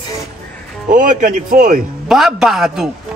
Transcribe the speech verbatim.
Oi, Candido, foi? Babado!